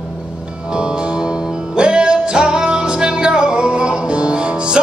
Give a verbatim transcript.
Well, Tom's been gone.